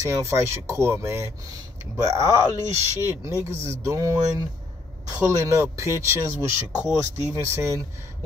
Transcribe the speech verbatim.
see him fight Shakur, man. But all this shit niggas is doing, pulling up pictures with Shakur Stevenson